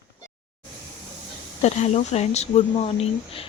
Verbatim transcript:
तर hello friends, good morning.